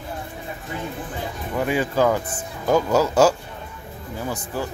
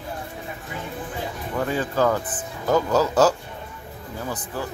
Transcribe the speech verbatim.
What are your thoughts? Oh, oh, oh. You almost spilled.